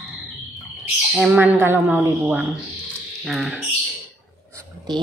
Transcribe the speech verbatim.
eman kalau mau dibuang. Nah,